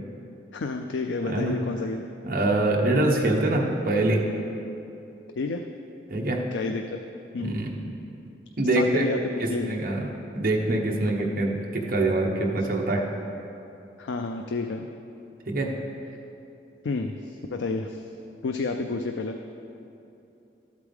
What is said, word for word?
ठीक है, है ना? बताइए कौन सा गेम। रिडल्स खेलते हैं ना, पहली। ठीक है, ठीक है। क्या ही दिक्कत है। हम्म, हम्म, स्टार्ट देखते करिए, हैं आपकी पहेली। किसमें का देखते हैं किसमें कितने कितना दिमाग कितना चल रहा है। हाँ हाँ ठीक है। ठीक है। हम्म, बताइए। पूछिए, आप ही पूछिए पहले।